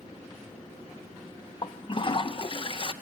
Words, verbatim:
(no speech)